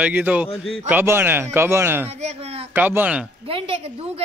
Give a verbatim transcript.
आएगी तो कब आना है? कब आना है? कब आना? घंटे के दो